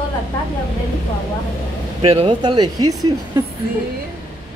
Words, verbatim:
La tarde hablé de Coahuila. Pero eso está lejísimo. Sí.